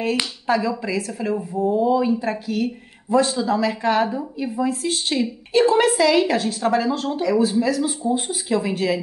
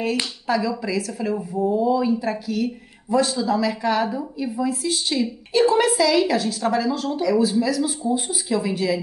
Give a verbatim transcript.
paguei o preço, eu falei, eu vou entrar aqui, vou estudar o mercado e vou insistir. E comecei, a gente trabalhando junto, os mesmos cursos que eu vendia